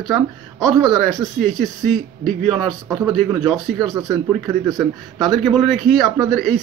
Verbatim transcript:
চান অথবা যারা এসএসসি এইচএসসি ডিগ্রি অনার্স অথবা যে কোনো জব সিকার্স আছেন পরীক্ষা দিতেছেন তাদেরকে বলে রাখি আপনাদের এই